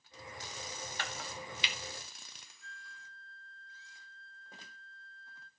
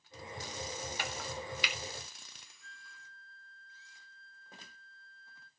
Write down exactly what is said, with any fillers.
(no speech)